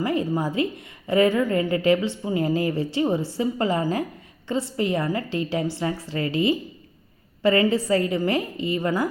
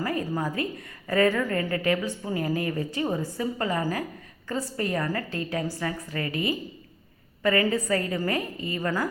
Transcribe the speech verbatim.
இது மாதிரி ரெண்டு ரெண்டு டேபிள் ஸ்பூன் எண்ணெயை வச்சு ஒரு சிம்பிளான கிறிஸ்பியான டீ டைம் ஸ்நாக்ஸ் ரெடி. இப்போ ரெண்டு சைடுமே ஈவனாக